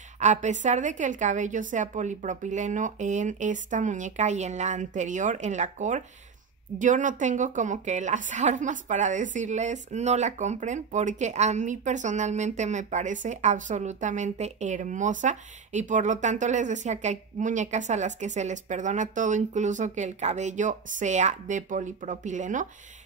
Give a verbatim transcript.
A pesar de que el cabello sea polipropileno en esta muñeca y en la anterior, en la Core, yo no tengo como que las armas para decirles no la compren, porque a mí personalmente me parece absolutamente hermosa y por lo tanto les decía que hay muñecas a las que se les perdona todo, incluso que el cabello sea de polipropileno.